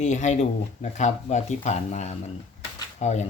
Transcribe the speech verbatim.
ที่ให้ดูนะครับว่าที่ผ่านมามันเข้าอย่าง